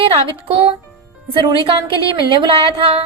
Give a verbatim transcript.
रागिद को जरूरी काम के लिए मिलने बुलाया था।